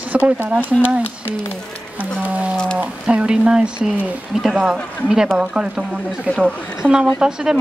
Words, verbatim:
すごいだらしないし、あのー、頼りないし、見てば見ればわかると思うんですけど、そんな私でも